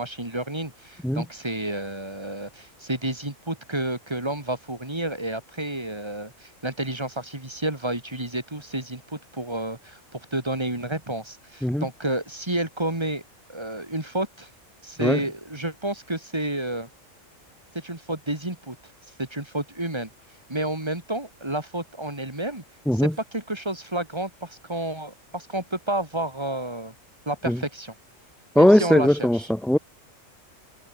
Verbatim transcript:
machine learning. Mmh. Donc c'est euh, c'est des inputs que, que l'homme va fournir et après euh, l'intelligence artificielle va utiliser tous ces inputs pour, euh, pour te donner une réponse. Mmh. Donc euh, si elle commet euh, une faute, c'est, ouais. je pense que c'est euh, c'est une faute des inputs, c'est une faute humaine. Mais en même temps, la faute en elle-même, mmh. c'est pas quelque chose de flagrant parce qu'on parce qu'on peut pas avoir euh, la perfection. Mmh. Ah oui, si c'est exactement ça.